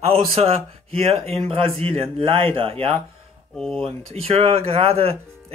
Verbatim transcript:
außer hier in Brasilien, leider, ja. Und ich höre gerade